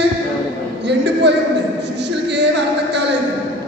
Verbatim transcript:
ఎండిపోయి ఉంది, శిష్యులకి ఏమి అర్థం కాలేదు.